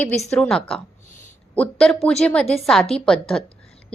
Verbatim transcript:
विसरू नका. उत्तर पूजेमध्ये साधी पद्धत.